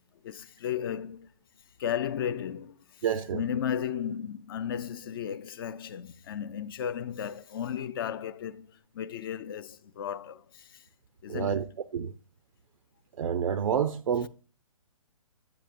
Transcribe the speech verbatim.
is cla- uh, calibrated, Yes, sir. minimizing unnecessary extraction and ensuring that only targeted material is brought up, isn't Yeah, it? exactly. And advanced pump